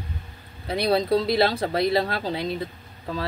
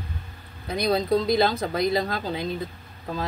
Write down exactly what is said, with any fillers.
Kaniwan kong bilang sabay lang ha kung nainindot